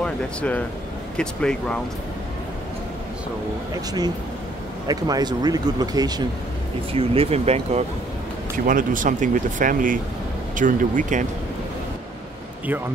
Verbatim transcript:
And that's a kids playground. So actually Ekka Mai is a really good location if you live in Bangkok, if you want to do something with the family during the weekend. Here on